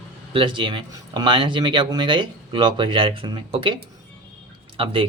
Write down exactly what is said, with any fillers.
Plus जे में, और minus जे में क्या घूमेगा, ये क्लॉकवाइज डायरेक्शन में। ओके, अब देख